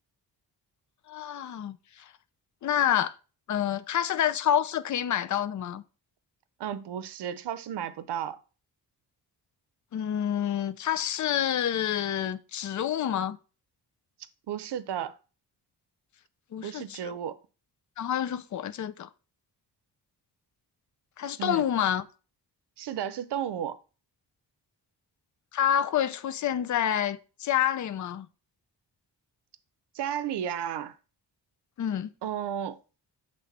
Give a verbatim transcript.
啊，那呃，它是在超市可以买到的吗？嗯，不是，超市买不到。嗯，它是植物吗？不是的，不不是是植物，植物。然后又是活着的，它是动物嗯，吗？是的，是动物。它会出现在家里吗？家里呀，嗯，嗯，